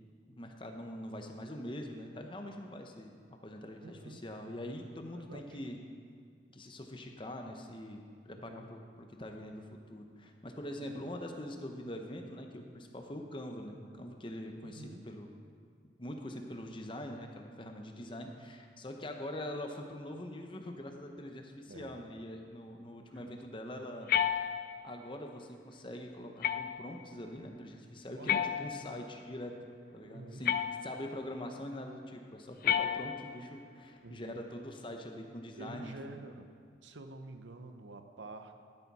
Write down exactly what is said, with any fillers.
o mercado não, não vai ser mais o mesmo, né? Então, realmente não vai ser após a inteligência artificial. E aí todo mundo tem que, que se sofisticar, né? Se preparar para o que está vindo no futuro. Mas, por exemplo, uma das coisas que eu vi do evento, né, que o principal foi o Canva, né? O Canva, que ele é conhecido pelo, muito conhecido pelos designers, né? Aquela ferramenta de design. Só que agora ela foi para um novo nível graças à inteligência artificial, né? E no, no último evento dela, ela, agora você consegue colocar com prompts ali na inteligência artificial e criar tipo um site direto, tá ligado? Sem saber programação e nada do tipo, é só colocar o prompt, o bicho gera todo o site ali com design. Ele gera, se eu não me engano, a par